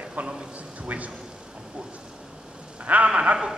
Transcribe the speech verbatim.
economic situation. Unquote.